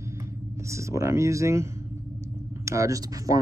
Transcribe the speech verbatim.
This is what I'm using, uh, just to perform